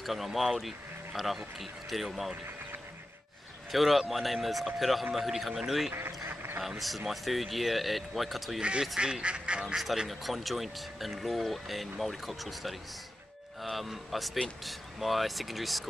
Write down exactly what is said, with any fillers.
Kanga Māori, ara hoki o te reo Māori. Kia ora, my name is Aperahama Hurihanganui. Um, this is my third year at Waikato University, um, studying a conjoint in law and Māori cultural studies. Um, I spent my secondary school